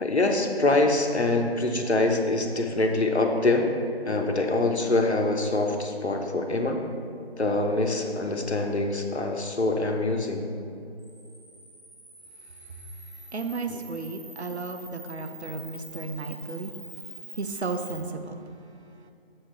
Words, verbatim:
Yes, Price and Prejudice is definitely up there, uh, but I also have a soft spot for Emma. The misunderstandings are so amusing. Emma is great. I love the character of mister Knightley. He's so sensible.